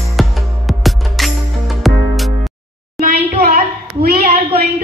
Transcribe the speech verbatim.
Mind to ask, we are going to